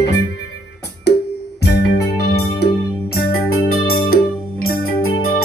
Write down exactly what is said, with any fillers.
(no speech)